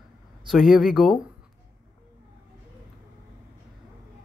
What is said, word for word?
So here we go.